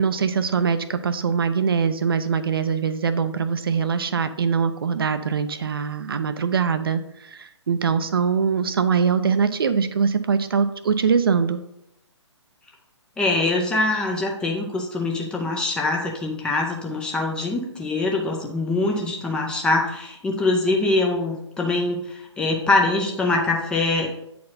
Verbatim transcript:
Não sei se a sua médica passou o magnésio, mas o magnésio às vezes é bom para você relaxar e não acordar durante a a madrugada. Então são são aí alternativas que você pode estar ut utilizando. É, eu já já tenho o costume de tomar chás aqui em casa, eu tomo chá o dia inteiro, gosto muito de tomar chá. Inclusive eu também, eh, parei de tomar café